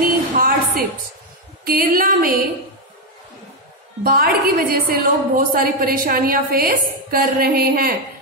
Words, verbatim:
Hardships. Kerala में बाढ़ की वजह से लोग बहुत सारी परेशानियां फेस कर रहे हैं।